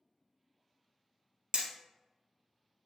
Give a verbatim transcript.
(no speech)